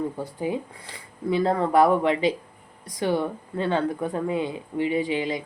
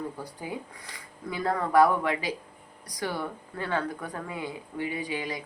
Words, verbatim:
వస్తాయి. నిన్న మా బావ బర్త్డే, సో నేను అందుకోసమే వీడియో చేయలేక